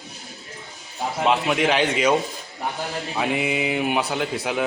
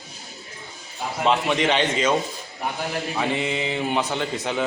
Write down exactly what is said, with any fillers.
basmati rice घेऊ आणि मसाला फिसाला